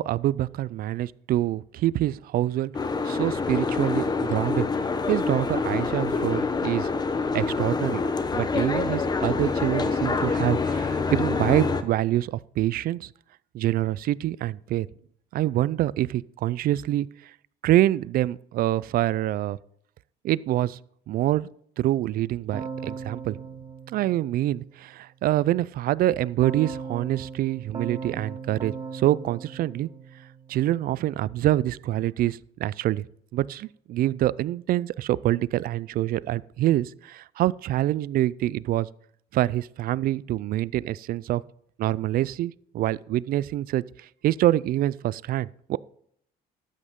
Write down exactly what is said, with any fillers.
Abu Bakr managed to keep his household so spiritually grounded. His daughter Aisha's role is extraordinary, but even his other children seem to have imbibed values of patience, generosity, and faith. I wonder if he consciously trained them uh, for uh, it was more through leading by example. I mean, uh, when a father embodies honesty, humility, and courage so consistently, children often observe these qualities naturally, but still give the intense so political and social upheavals how challenging it was for his family to maintain a sense of normalcy while witnessing such historic events firsthand. Wha-